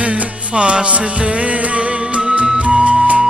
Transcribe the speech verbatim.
फासले